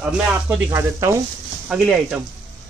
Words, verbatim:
अब मैं आपको दिखा देता हूँ अगली आइटम।